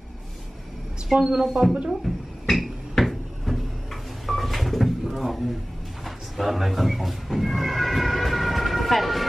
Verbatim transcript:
스펀지는 오빠 아프죠? 그럼 스타일 라이크 안 펑.